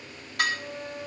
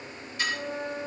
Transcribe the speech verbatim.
(no speech)